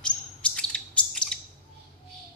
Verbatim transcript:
(no speech)